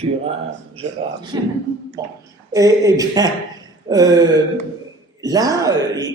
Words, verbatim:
Turin, Gérard, bon. Et, et bien, euh, là,